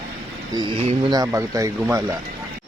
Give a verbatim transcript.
Iihi muna bago tayo gumala.